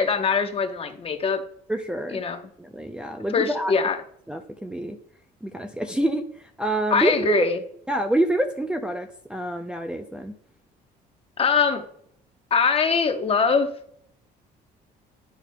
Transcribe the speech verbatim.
that matters more than like makeup. For sure. You know. Definitely, yeah. Like, For, yeah. Stuff, it can be, it can be kind of sketchy. Um, I agree. Yeah. What are your favorite skincare products um, nowadays then? Um, I love